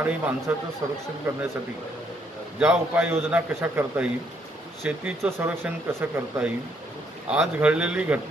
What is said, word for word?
आणि माणसाचं संरक्षण करण्यासाठी ज्या उपाययोजना कशा करता येईल, शेतीचं संरक्षण कसं करता येईल, आज घडलेली घटना